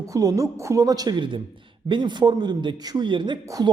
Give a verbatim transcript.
klonu klona çevirdim. Benim formülümde Q yerine klon